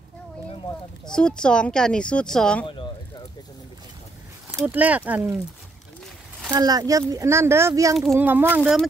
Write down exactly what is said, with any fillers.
สูตรสองจ้ะนี่สูตรสองสูตรแรกอันนั่นละอย่านั่นเด้อเวียงถุงมะม่วงเด้อมัน